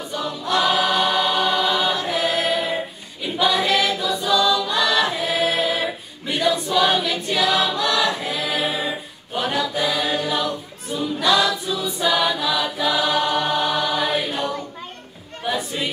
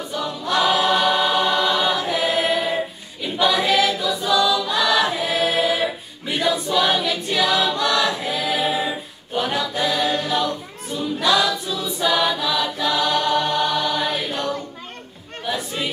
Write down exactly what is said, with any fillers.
Dozong aher, in bahe dozong aher, midang swang en tiam aher, tonak telaw, zum na tu sana.